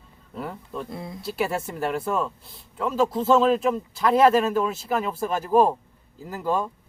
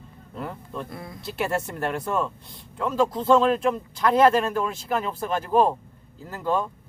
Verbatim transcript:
어? 또 음. 찍게 됐습니다. 그래서 좀 더 구성을 좀 잘 해야 되는데 오늘 시간이 없어가지고 있는 거